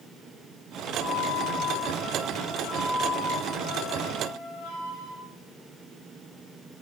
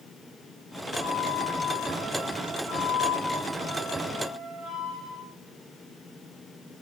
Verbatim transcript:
(no speech)